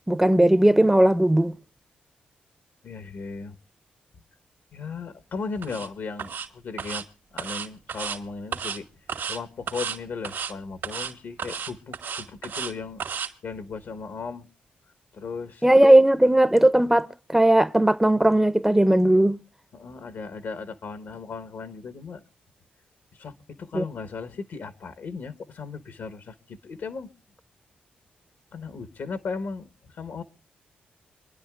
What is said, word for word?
Bukan Berry B tapi Maulah Bubung. Iya iya iya. Ya, kamu ingat nggak waktu yang aku jadi kayak aneh nih kalau ngomongin itu jadi rumah pohon itu loh, bukan rumah pohon sih, kayak gubuk gubuk gitu loh yang yang dibuat sama Om. Terus Ya ya ingat-ingat itu tempat kayak tempat nongkrongnya kita zaman dulu. uh, ada ada ada kawan sama kawan-kawan juga, cuma shock itu kalau nggak salah sih diapain ya kok sampai bisa rusak gitu. Itu emang kena hujan apa emang sama ot